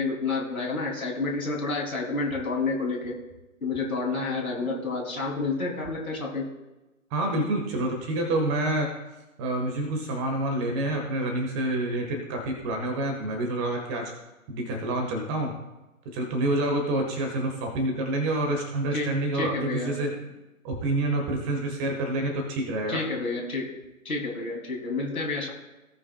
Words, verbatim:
उतना रहेगा ना एक्साइटमेंट, इस समय थोड़ा एक्साइटमेंट है दौड़ने को लेके कि मुझे दौड़ना है रेगुलर, तो आज शाम को मिलते हैं, कर लेते हैं शॉपिंग। हाँ बिल्कुल, चलो तो ठीक है। तो मैं अ, मुझे कुछ सामान वामान लेने हैं अपने रनिंग से रिलेटेड, काफ़ी पुराने हो गए हैं, तो मैं भी सोच रहा था कि आज डिकैथलॉन चलता हूँ। तो चलो तुम भी हो जाओगे तो अच्छी खासी लोग शॉपिंग भी कर लेंगे और अंडरस्टैंडिंग और एक दूसरे से ओपिनियन और प्रेफरेंस भी शेयर कर लेंगे, तो ठीक रहेगा। ठीक है भैया, ठीक ठीक है भैया, ठीक है, मिलते हैं भैया।